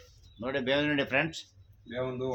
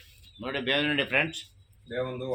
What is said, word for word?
ನೋಡಿ ಬೇವು ಫ್ರೆಂಡ್ಸ್ ಬೇವೊಂದು